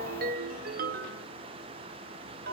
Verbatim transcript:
(no speech)